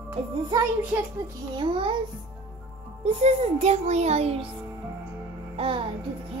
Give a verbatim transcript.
Is this how you check the cameras? This is definitely how you uh, do the cameras.